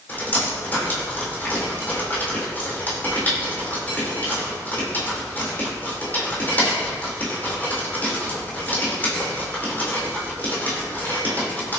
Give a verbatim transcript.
(no speech)